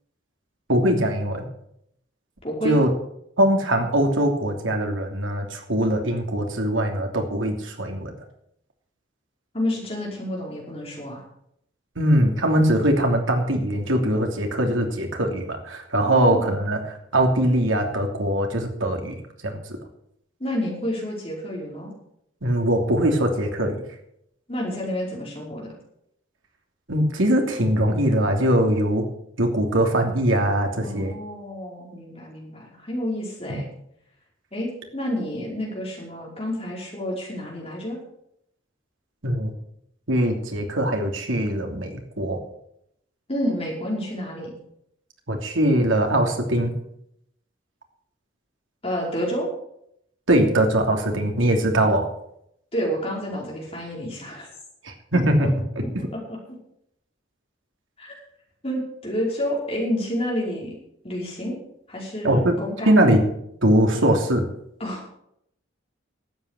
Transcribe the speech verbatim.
不会讲英文。不会。就通常欧洲国家的人呢，除了英国之外呢，都不会说英文的。他们是真的听不懂，也不能说啊。嗯，他们只会他们当地语言，就比如说捷克就是捷克语嘛，然后可能呢，奥地利啊、德国就是德语这样子。那你会说捷克语吗？嗯，我不会说捷克语。那你在那边怎么生活的？嗯，其实挺容易的啦，就有有谷歌翻译啊这些。哦，明白明白，很有意思哎。哎，那你那个什么，刚才说去哪里来着？嗯，去捷克还有去了美国，嗯，美国，你去哪里？我去了奥斯汀。呃，德州。对，德州奥斯汀，你也知道哦。对，我刚在脑子里翻译了一下。嗯，德州。哎，你去那里旅行还我是是工干？去那里读硕士。哦，